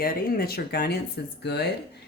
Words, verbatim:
getting that your guidance is good